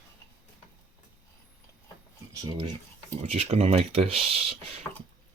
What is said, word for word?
So we're just going to make this